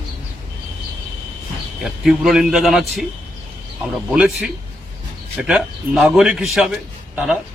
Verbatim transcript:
এর তীব্র নিন্দা জানাচ্ছি। আমরা বলেছি এটা নাগরিক হিসাবে তারা